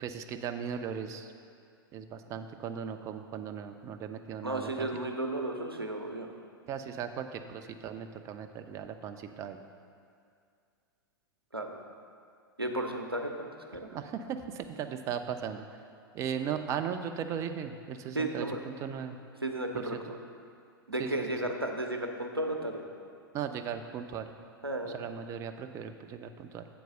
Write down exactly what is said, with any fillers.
Pues es que ya mi dolor es, es bastante cuando no como, cuando no, no le he metido nada No, a la sí, ya es muy pancita. doloroso, sí, obvio. Casi sea cualquier cosita me toca meterle a la pancita algo. Claro. ¿Y el porcentaje cuánto es que era? Ya le estaba pasando. Eh, no, ah, no, yo te lo dije, el Sí, sesenta y no, ocho pero... punto nueve Sí, te por acuerdo. ciento ¿De Sí, qué? sí, sí, ¿Llegar, sí. ta- de llegar puntual o tarde? No, llegar puntual. O sea, la Eh, mayoría prefiere pues, llegar puntual.